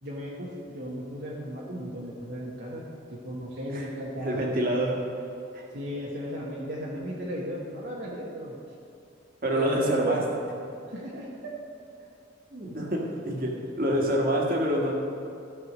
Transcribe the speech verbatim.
yo me puse, yo me puse a hacer maluco, me puse a buscar, tipo, no sé, mientras El ya, ventilador. sí, eso es, a mientras también mi televisión, no lo arreglé, pero Pero lo desarmaste. Y que lo desarmaste, pero no.